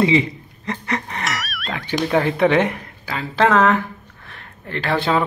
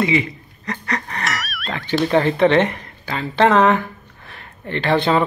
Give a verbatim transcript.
actually ता भितर टाणटाणा यहाँ हूँ